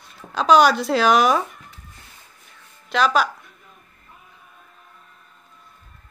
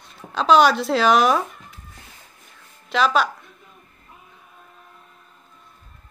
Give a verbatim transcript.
아빠 와주세요. 자, 아빠.